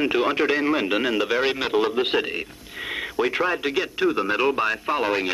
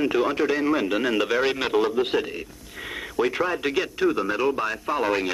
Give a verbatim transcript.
to Unter den Linden in the very middle of the city. We tried to get to the middle by following it.